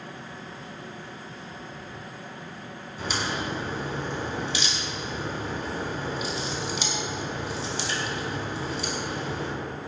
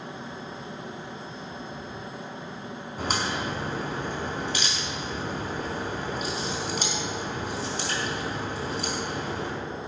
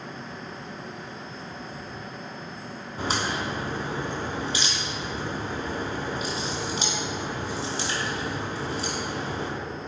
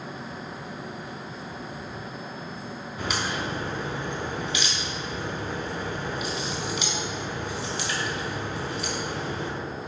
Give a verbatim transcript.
(no speech)